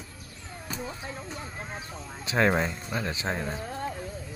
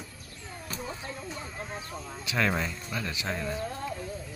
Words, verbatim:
ใช่ไหมน่าจะใช่นะ